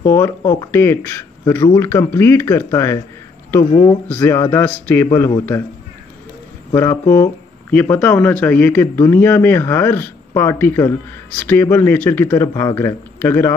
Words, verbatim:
और octet rule complete करता है तो वो ज़्यादा स्टेबल होता है। और आपको ये पता होना चाहिए कि दुनिया में हर पार्टिकल स्टेबल नेचर की तरफ भाग रहा है। अगर आप